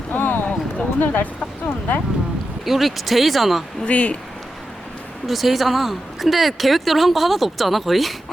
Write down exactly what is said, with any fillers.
어, 오늘 날씨 딱 좋은데? 어. 우리 제이잖아. 우리 우리 제이잖아. 근데 계획대로 한 거 하나도 없지 않아 거의?